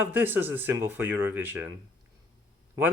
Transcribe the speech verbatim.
have this as a symbol for Eurovision.